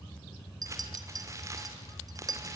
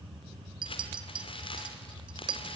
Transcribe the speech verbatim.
(no speech)